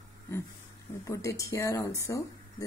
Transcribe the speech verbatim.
we'll put it here also.